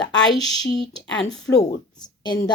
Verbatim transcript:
the ice sheet and floats in the